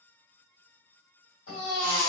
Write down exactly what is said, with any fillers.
(no speech)